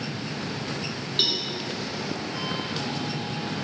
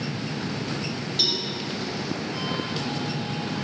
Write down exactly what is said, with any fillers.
(no speech)